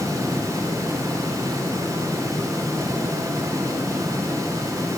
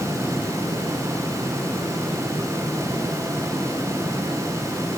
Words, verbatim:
(no speech)